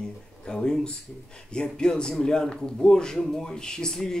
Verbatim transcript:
Колымской я пел землянку, Боже мой, счастливее